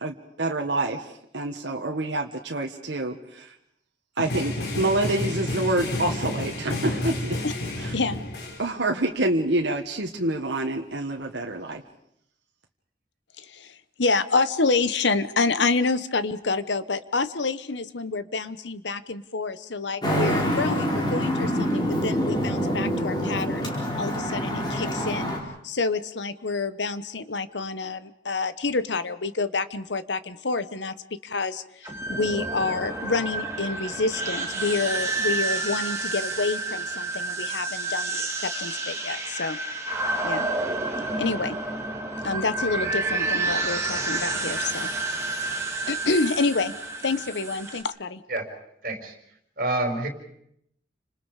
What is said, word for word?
a better life. And so, or we have the choice to, I think Melinda uses the word oscillate. Yeah. Or we can, you know, choose to move on and, and live a better life. Yeah, oscillation, and I know, Scotty, you've got to go, but oscillation is when we're bouncing back and forth. So like we're growing, we're going through something, but then we bounce back to our pattern. All of a sudden it kicks in. So it's like we're bouncing like on a, a teeter-totter. We go back and forth, back and forth, and that's because we are running in resistance. We are we are wanting to get away from something, and we haven't done the acceptance bit yet. So, yeah. Anyway, um, that's a little different than what we're talking about here. So, anyway, thanks everyone. Thanks, Scotty. Yeah, thanks. Um,